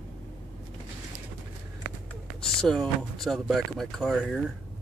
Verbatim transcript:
So it's out of the back of my car here.